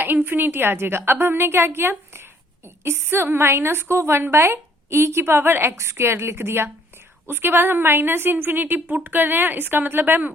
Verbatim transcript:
Infinity आ जाएगा। अब हमने क्या किया, इस माइनस को वन बाय ई की पावर एक्स स्क्वायर लिख दिया। उसके बाद हम माइनस इन्फिनिटी पुट कर रहे हैं, इसका मतलब है